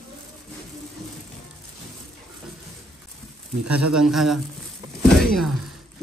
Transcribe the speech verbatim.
你开下灯看一下。哎呀！